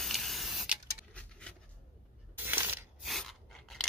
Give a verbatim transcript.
(no speech)